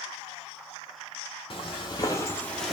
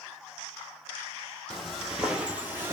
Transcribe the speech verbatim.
(no speech)